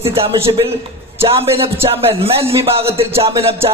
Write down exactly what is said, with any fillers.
ചാമ്പ്യൻഷിപ്പിൽ champion of champion men വിഭാഗത്തിൽ champion of